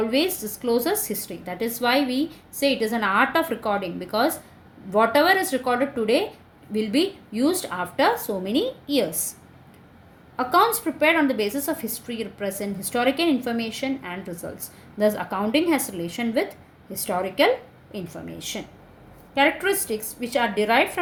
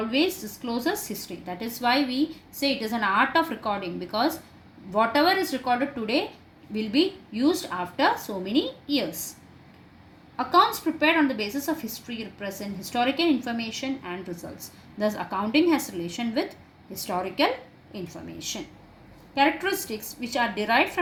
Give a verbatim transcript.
always discloses history. That is why we say it is an art of recording, because whatever is recorded today will be used after so many years. Accounts prepared on the basis of history represent historical information and results. Thus, accounting has relation with historical information. Characteristics which are derived from